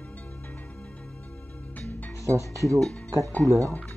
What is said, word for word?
C'est un stylo quatre couleurs.